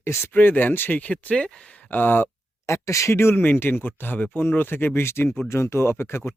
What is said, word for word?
Spray দেন সেই ক্ষেত্রে একটা শিডিউল মেনটেন করতে হবে। পনেরো থেকে বিশ দিন পর্যন্ত অপেক্ষা করতে